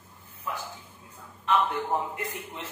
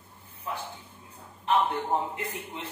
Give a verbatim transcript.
First equation. अब देखो हम इस इक्वेशन